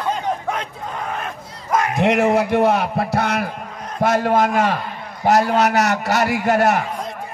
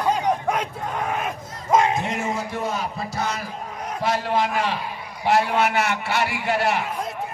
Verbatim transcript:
ढेड़ो वधो आहे पठान पहलवान पहलवान कारीगर